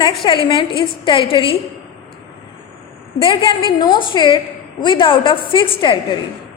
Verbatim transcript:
Next element is territory. There can be no state without a fixed territory.